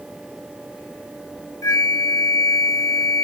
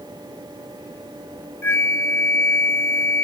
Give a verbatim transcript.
(no speech)